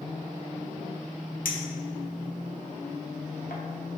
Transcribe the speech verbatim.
(no speech)